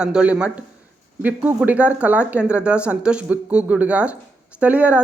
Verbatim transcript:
ಅಂದೋಳಿ ಮಠ್. ಬಿಕ್ಕು ಗುಡಿಗಾರ್ ಕಲಾ ಕೇಂದ್ರದ ಸಂತೋಷ್ ಬಿಕ್ಕು ಗುಡಿಗಾರ್, ಸ್ಥಳೀಯರಾದ